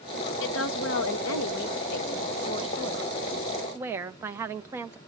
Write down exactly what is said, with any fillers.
It does well in any waste space in a small store, where, by having plants